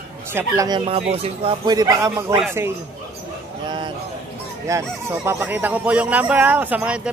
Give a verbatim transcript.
Shop lang yan mga bossing ko. Pwede pa kang mag-wholesale. Yan. Yan. So papakita ko po yung number ha, sa mga